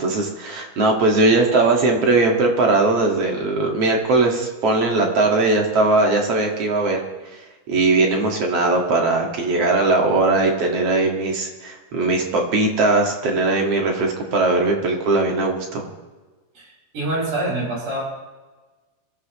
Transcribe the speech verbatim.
Entonces, no, pues yo ya estaba siempre bien preparado desde el miércoles, ponle en la tarde, ya estaba, ya sabía que iba a haber y bien emocionado para que llegara la hora y tener ahí mis, mis papitas, tener ahí mi refresco para ver mi película bien a gusto. Igual, ¿sabes? Me pasaba.